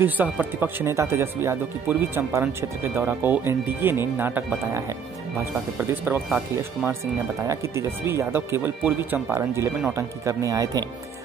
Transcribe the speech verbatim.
सह प्रतिपक्ष नेता तेजस्वी यादव की पूर्वी चंपारण क्षेत्र के दौरा को एनडीए ने नाटक बताया है। भाजपा के प्रदेश प्रवक्ता अखिलेश कुमार सिंह ने बताया कि तेजस्वी यादव केवल पूर्वी चंपारण जिले में नौटंकी करने आए थे।